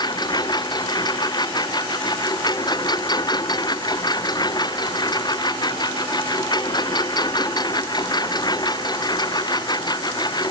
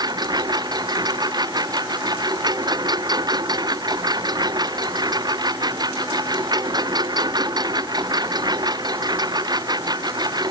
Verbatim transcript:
(no speech)